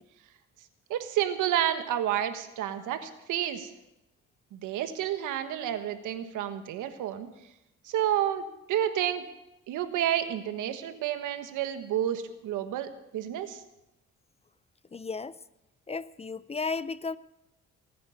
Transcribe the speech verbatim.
It's simple and avoids transaction fees. They still handle everything from their phone. So, do you think U P I international payments will boost global business? Yes, if U P I become